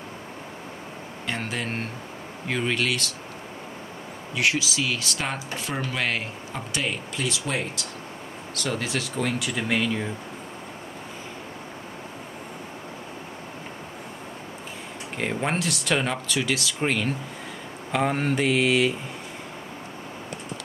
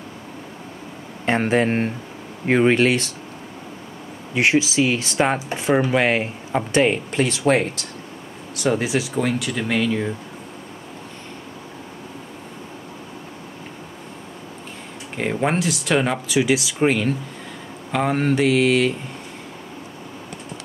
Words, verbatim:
and then you release. You should see start firmware update, please wait. So this is going to the menu. Okay, once it's turned up to this screen, on the